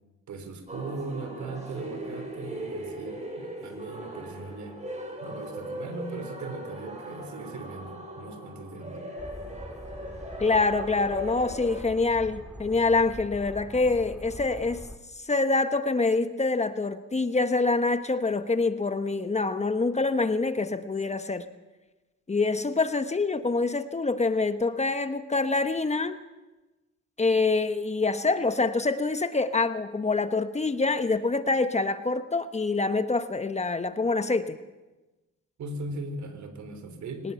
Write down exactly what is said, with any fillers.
Pues busco una planta de aguacate y así. A mí en lo personal ya no me gusta comerlo, pero sí tengo entendido que sigue sirviendo unos cuantos días más. Claro, claro, no, sí, genial, genial Ángel, de verdad que ese, ese dato que me diste de la tortilla se la Nacho, pero es que ni por mí, no, no, nunca lo imaginé que se pudiera hacer. Y es súper sencillo, como dices tú, lo que me toca es buscar la harina eh, y hacerlo. O sea, entonces tú dices que hago como la tortilla y después que está hecha la corto y la meto, a, fre- la, la pongo en aceite. Justo sí, la, la pones a freír.